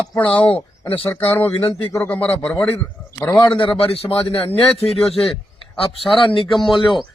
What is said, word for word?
પણ આવો અને સરકારમાં વિનંતી કરો કે અમારા ભરવાડી ભરવાડ અને રબારી સમાજને અન્યાય થઈ રહ્યો છે. આપ સારા નિગમો લ્યો